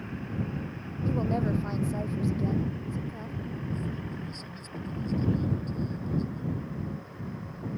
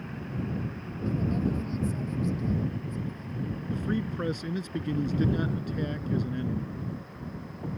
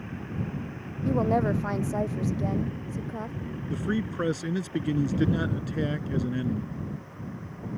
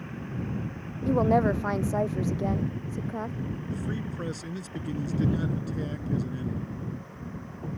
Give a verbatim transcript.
He will never find ciphers again, said Kraft. The Free Press in its beginnings did not attack as an enemy.